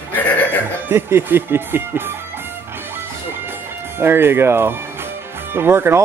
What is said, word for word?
There you go. We're working all